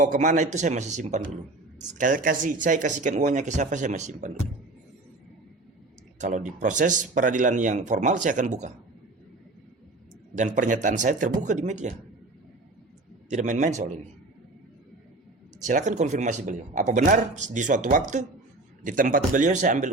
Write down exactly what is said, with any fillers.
Mau kemana itu saya masih simpan dulu. Saya kasih, saya kasihkan uangnya ke siapa, saya masih simpan dulu. Kalau di proses peradilan yang formal saya akan buka. Dan pernyataan saya terbuka di media. Tidak main-main soal ini. Silakan konfirmasi beliau. Apa benar di suatu waktu di tempat beliau saya ambil